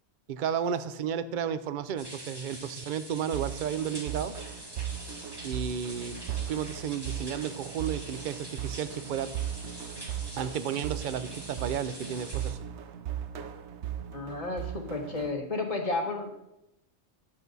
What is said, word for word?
Y cada una de esas señales trae una información, entonces el procesamiento humano igual se va viendo limitado. Y fuimos diseñando en conjunto de inteligencia artificial que fuera anteponiéndose a las distintas variables que tiene el proceso. Ah, súper chévere. Pero pues ya por,